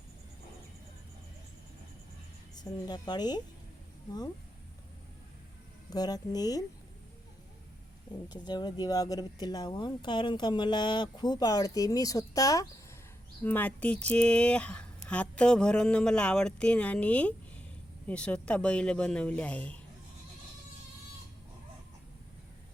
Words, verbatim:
संध्याकाळी मग घरात नेईल, त्यांच्याजवळ दिवा अगरबत्ती लावून. कारण का मला खूप आवडते. मी स्वतः मातीचे हात भरणं मला आवडते आणि मी स्वतः बैल बनवले आहे.